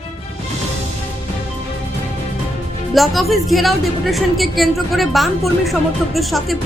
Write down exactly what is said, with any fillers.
block office ঘেরাও ডেপুটেশনকে কেন্দ্র করে বাম কর্মী সমর্থকদের সাথে